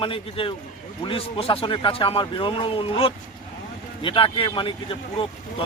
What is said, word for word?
মানে কি যে পুলিশ প্রশাসনের কাছে আমার বিনম্র অনুরোধ, এটাকে মানে কি যে পুরো